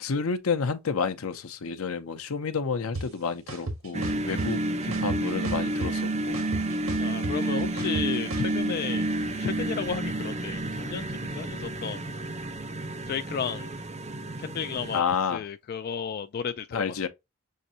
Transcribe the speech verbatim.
들을 때는 한때 많이 들었었어. 예전에 뭐 쇼미더머니 할 때도 많이 들었고 외국 힙합 노래도 많이 들었었고. 아 그러면 혹시 최근에 최근이라고 하긴 그런데 작년쯤인가 있었던 드레이크랑 켄드릭 라마 아, 디스 그거 노래들 들어봤어? 알지.